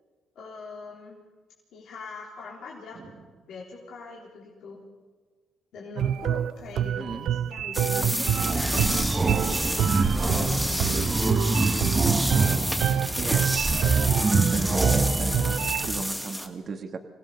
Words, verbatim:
mmm, pihak orang pajak, bea cukai gitu-gitu. Dan menurutku kayak gitu-gitu sih yang bikin juga sama hal itu sih Kak.